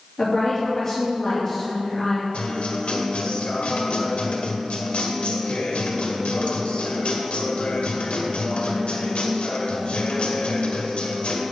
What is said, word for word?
A bright, questioning light shone in her eyes. From the start, you came closer for every morning purchase.